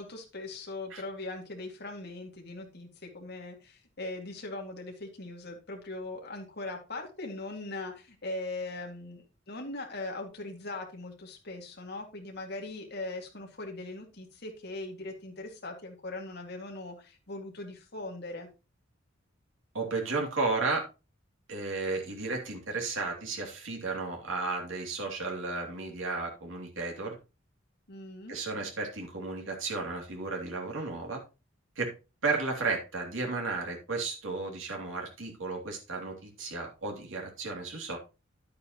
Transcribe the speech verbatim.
Molto spesso trovi anche dei frammenti di notizie come, ehm, dicevamo delle fake news, proprio ancora a parte non ehm, non, ehm, autorizzati molto spesso, no, quindi magari, ehm, escono fuori delle notizie che i diretti interessati ancora non avevano voluto diffondere. O peggio ancora, ehm, i diretti interessati si affidano a dei social media communicator Mh-mh. che sono esperti in comunicazione, una figura di lavoro nuova, che per la fretta di emanare questo, diciamo, articolo, questa notizia o dichiarazione su so